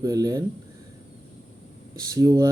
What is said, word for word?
পেলেন শিওয়া